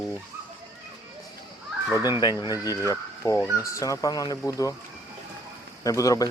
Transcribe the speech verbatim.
В один день в неділю я повністю, напевно, не буду, не буду робити